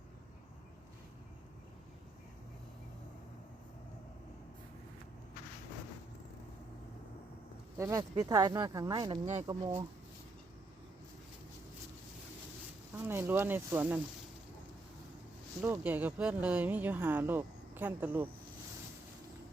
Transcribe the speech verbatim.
แต่แม่พี่ทายน้อยข้างในนั่นใหญ่ก็โมทั้งในรั้วในสวนนั่นลูกใหญ่กับเพื่อนเลยมีอยู่หาลูกแค่นตะลูก